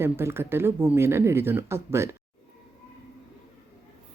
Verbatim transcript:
Temple ಕಟ್ಟಲು ಭೂಮಿಯನ್ನು ನೀಡಿದನು ಅಕ್ಬರ್.